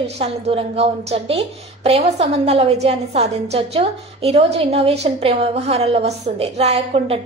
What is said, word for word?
విషయాలను దూరంగా ఉంచండి. ప్రేమ సంబంధాల విజయాన్ని సాధించవచ్చు. ఈ రోజు ఇన్నోవేషన్ ప్రేమ వ్యవహారాల్లో వస్తుంది. రాయకుండా